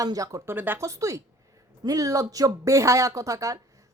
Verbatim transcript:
যা কর তোরে দেখোস তুই নির্লজ্জ বেহায়া কথাকার